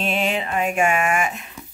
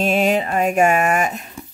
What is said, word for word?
And I got